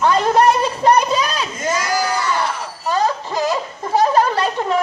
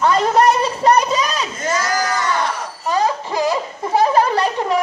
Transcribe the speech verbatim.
Are you guys excited? Yeah! Okay, so first I would like to know